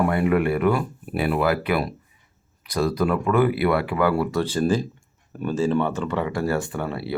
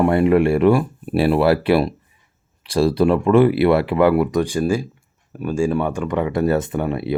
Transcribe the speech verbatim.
మైండ్లో లేరు. నేను వాక్యం చదువుతున్నప్పుడు ఈ వాక్య భాగం గుర్తొచ్చింది, దీన్ని మాత్రం ప్రకటన చేస్తున్నాను.